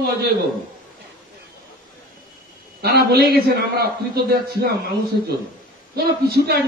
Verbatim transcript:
অজয়বাবু তারা বলে গেছেন আমরা অকৃতজ্ঞ ছিলাম মানুষের জন্য, কিছুটা